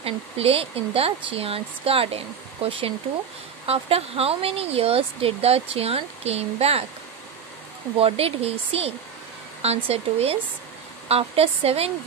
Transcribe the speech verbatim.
and play in the giant's garden. Question two. After how many years did the giant came back? What did he see? Answer two is after seven